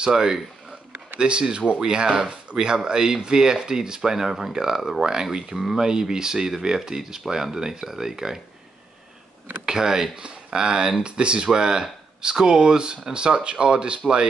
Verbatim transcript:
So this is what we have. We have a V F D display. Now if I can get that at the right angle, you can maybe see the V F D display underneath there. There you go. Okay, and this is where scores and such are displayed.